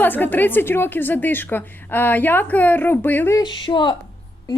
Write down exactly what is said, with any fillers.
Будь ласка, тридцять років задишка. А, як робили, що